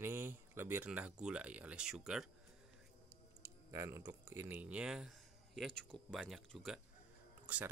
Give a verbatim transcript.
ini lebih rendah gula ya, less sugar. Dan untuk ininya ya cukup banyak juga. Untuk